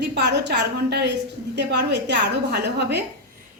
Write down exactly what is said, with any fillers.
যদি পারো চার ঘন্টা রেস্ট দিতে পারো, এতে আরও ভালো হবে।